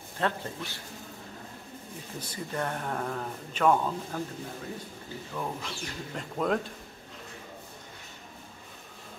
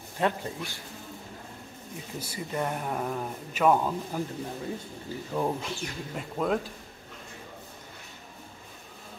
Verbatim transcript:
That place, you can see the John and the Marys. We go a little bit backward.